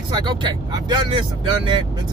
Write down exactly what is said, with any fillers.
It's like, okay, I've done this, I've done that, been to